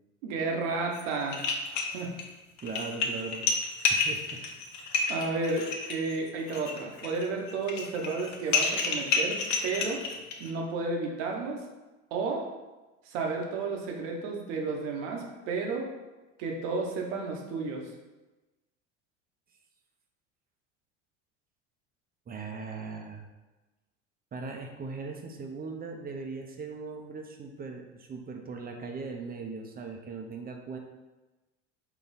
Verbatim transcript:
Gerrata. Claro, claro. A ver, eh, ahí te va otra. Poder ver todos los errores que vas a cometer, pero no poder evitarlos. O saber todos los secretos de los demás, pero que todos sepan los tuyos. Wow. Para escoger esa segunda, debería ser un hombre súper, súper por la calle del medio, ¿sabes? Que no tenga cuenta.